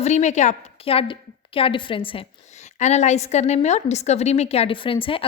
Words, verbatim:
Discovery में क्या क्या क्या डिफरेंस है, एनालाइज करने में और डिस्कवरी में क्या डिफरेंस है।